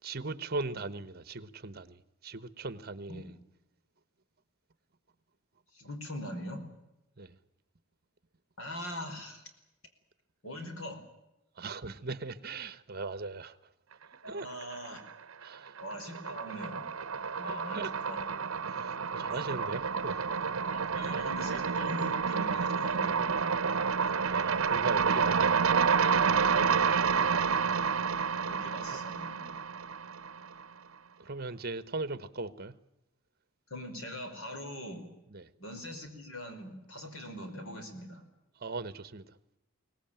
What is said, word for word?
지구촌 단위입니다. 지구촌 단위. 지구촌 단위에 음. 지구촌 단위요? 네. 아, 월드컵. 아, 네, 네 맞아요. 아, 와 쉽다 형님. 잘하시는데요? 네, 근데 진짜 너무 그러면 이제 턴을 좀 바꿔볼까요? 그럼 제가 바로 네. 넌센스 퀴즈 한 다섯 개 정도 내보겠습니다. 아, 네, 좋습니다.